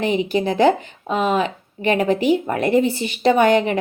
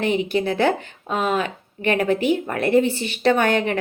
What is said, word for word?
ഇരിക്കുന്നത്. ഗണപതി വളരെ വിശിഷ്ടമായ ഗണ